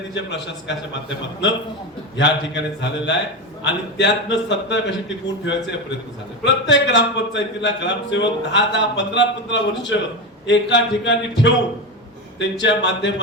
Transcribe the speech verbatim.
प्रशासकाच्या माध्यमातून या ठिकाणी झालेला आहे आणि त्यातनं सत्ता कशी टिकवून ठेवायचे प्रयत्न झाले. प्रत्येक ग्रामपंचायतीला ग्रामसेवक दहा दहा पंधरा पंधरा वर्ष एका ठिकाणी ठेवून त्यांच्या माध्यमातून